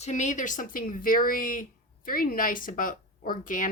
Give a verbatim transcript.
to me, there's something very, very nice about organic